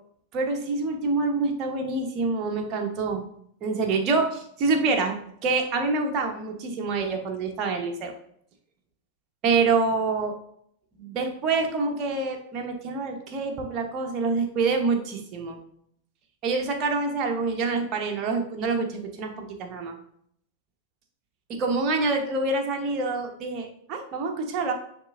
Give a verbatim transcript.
Pero sí, su último álbum está buenísimo, me encantó. En serio, yo, si supiera que a mí me gustaban muchísimo ellos cuando yo estaba en el liceo. Pero después como que me metí en el K-pop, la cosa, y los descuidé muchísimo. Ellos sacaron ese álbum y yo no les paré, no, los, no lo escuché, escuché unas poquitas nada más. Y como un año de que hubiera salido, dije, ay, vamos a escucharlo.